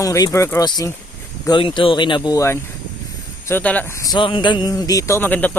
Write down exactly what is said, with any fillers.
River crossing going to Kinabuan. So tala so hanggang dito maganda pa